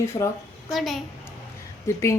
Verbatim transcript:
frock कडे ती pink